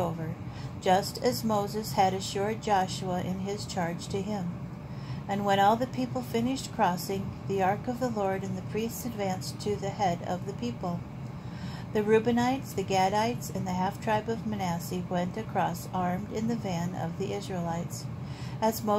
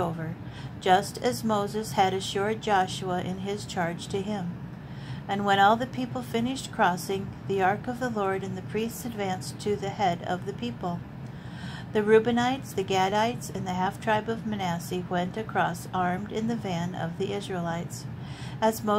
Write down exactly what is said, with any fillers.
over, just as Moses had assured Joshua in his charge to him. And when all the people finished crossing, the ark of the Lord and the priests advanced to the head of the people. The Reubenites, the Gadites, and the half-tribe of Manasseh went across armed in the van of the Israelites. As Moses